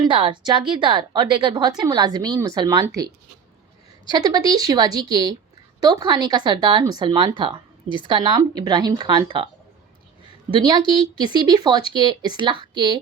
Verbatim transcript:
दार, जागीरदार और देगर बहुत से मुलाजिमीन मुसलमान थे। छत्रपति शिवाजी के तोपखाने का सरदार मुसलमान था जिसका नाम इब्राहिम खान था। दुनिया की किसी भी फ़ौज के इस्लाह के